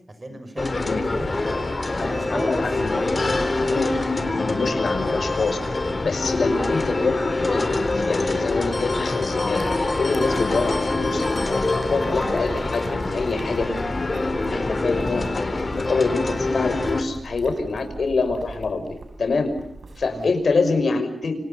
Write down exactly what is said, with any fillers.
هتلاقينا مش مشكلة عند الأشخاص، بس لما أنت تروح يعني زي ما قلت عشر سنين كل الناس بتدور على فلوس، بتطلع لأي حاجة أي حاجة أنت فاهم مقابل إن أنت تدفع فلوس هيوافق معاك إلا من رحم ربي، تمام؟ فأنت لازم يعني